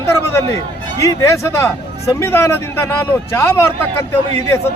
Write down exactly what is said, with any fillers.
ಸಂದರ್ಭದಲ್ಲಿ ಈ ದೇಶದ ಸಂವಿಧಾನದಿಂದ ನಾನು ಚಾ ಮಾರ್ತಕ್ಕಂಥವನು ಈ ದೇಶದ